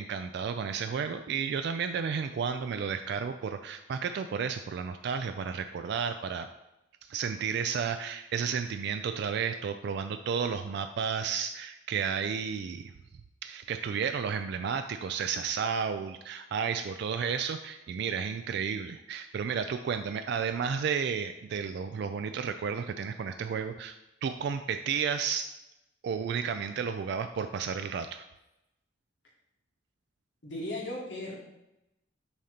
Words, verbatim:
encantado con ese juego y yo también de vez en cuando me lo descargo por, más que todo por eso, por la nostalgia, para recordar, para sentir esa, ese sentimiento otra vez, todo, probando todos los mapas que hay, que estuvieron, los emblemáticos, C S Assault, Iceborne, todos esos, y mira, es increíble. Pero mira, tú cuéntame, además de, de los, los bonitos recuerdos que tienes con este juego, ¿tú competías o únicamente lo jugabas por pasar el rato? Diría yo que